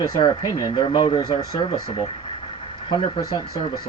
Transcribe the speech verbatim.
It's our opinion. Their motors are serviceable. one hundred percent serviceable.